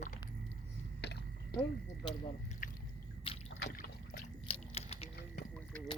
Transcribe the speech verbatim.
Burada var.